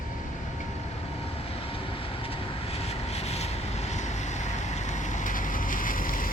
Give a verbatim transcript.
(no speech)